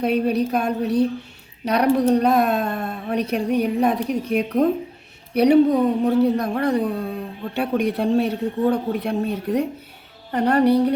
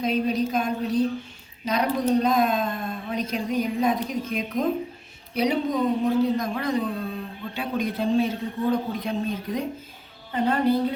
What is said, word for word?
கைவலி கால் வலி நரம்புகள்லாம் வலிக்கிறது எல்லாத்துக்கும் இது கேட்கும். எலும்பு முறிஞ்சிருந்தால் கூட அது ஒட்டக்கூடிய தன்மை இருக்குது, கூடக்கூடிய தன்மை இருக்குது. அதனால் நீங்களே